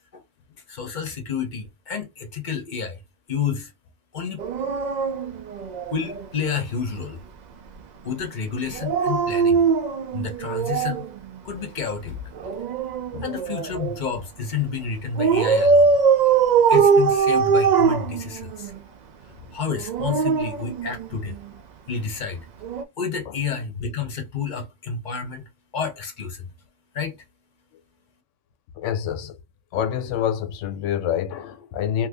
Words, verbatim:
Social security and ethical A I use only will play a huge role. Without regulation and planning, the transition could be chaotic. And the future of jobs isn't being written by A I alone, it's being shaped by human decisions. How responsibly we act today will decide whether A I becomes a tool of empowerment or exclusion. Right? Yes, yes. What you said was absolutely right. I need